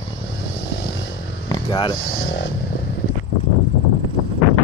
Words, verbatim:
Got it.